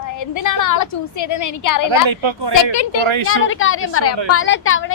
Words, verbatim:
എന്തിനാണ് ആളെ ചൂസ് ചെയ്തതെന്ന് എനിക്കറിയില്ല. സെക്കൻഡ് തിങ്, ഞാനൊരു കാര്യം പറയാം, പല തവണ